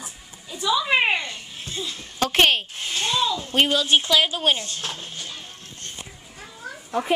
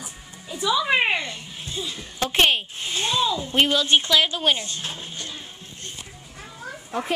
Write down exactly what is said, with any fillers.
It's over! Okay. Whoa. We will declare the winners. Okay.